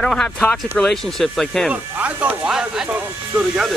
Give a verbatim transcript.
I don't have toxic relationships like him. Look, I thought you guys were supposed to go together.